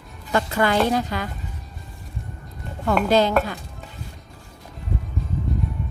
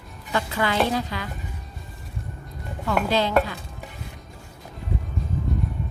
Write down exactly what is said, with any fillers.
ตะไคร้นะคะหอมแดงค่ะ